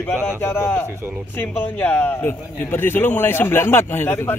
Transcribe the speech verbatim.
Gimana cara simpelnya? Di Persisolo mulai sembilan puluh empat Mas.